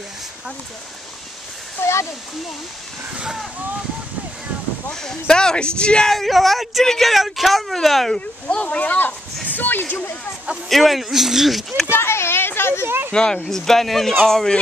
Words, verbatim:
How did it? Come on. That was Joe! I didn't get it on camera though! Oh, we are! I saw you jump. He went. Is that it? Is that the... No, it's Ben and Aria.